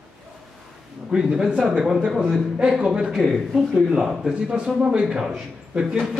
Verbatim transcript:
Quindi pensate quante cose, ecco perché tutto il latte si trasformava in calcio, perché